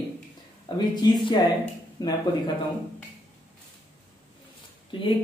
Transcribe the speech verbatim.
अब ये चीज क्या है मैं आपको दिखाता हूं। तो ये